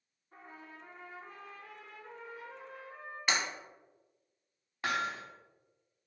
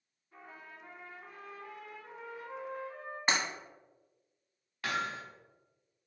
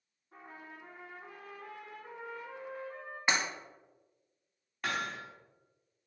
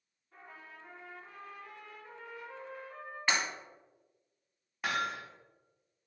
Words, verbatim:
(no speech)